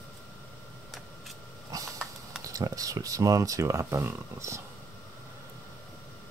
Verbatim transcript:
So let's switch them on, see what happens.